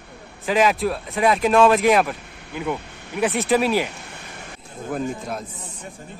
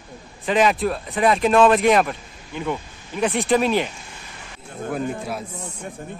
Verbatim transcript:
साढ़े आठ साढ़े आठ के नौ बज गए यहाँ पर। इनको इनका सिस्टम ही नहीं है। भगवान मित्र